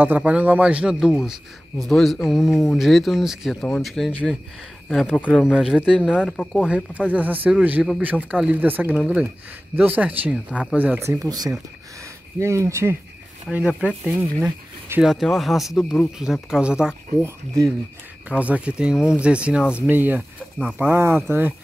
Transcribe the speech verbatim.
atrapalhando com a máquina duas, uns dois, um no direito e um no esquerdo. Então onde que a gente é, procurou o médico veterinário para correr para fazer essa cirurgia para o bichão ficar livre dessa glândula aí. Deu certinho, tá, rapaziada, cem por cento. E a gente ainda pretende, né, tirar até uma raça do Brutus, né, por causa da cor dele, por causa que tem, vamos dizer assim, umas meias na pata, né.